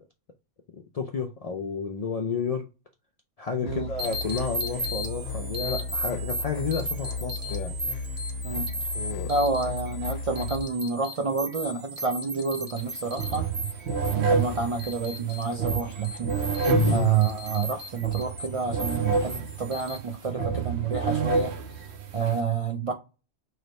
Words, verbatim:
طوكيو او اللي هو نيويورك، حاجه مم. كده كلها انوار في انوار فنيه. لا حاجه كانت حاجه جديده اساسا في مصر يعني. مم. و- لا هو يعني أكتر مكان رحت أنا برضو يعني حتة العلمين دي برضو كان نفسي أروحها. بكلمك عنها كده بقيت إن أنا عايز أروح، لكن آه رحت مطروح كده عشان حتة الطبيعة هناك مختلفة كده مريحة شوية. آه البحر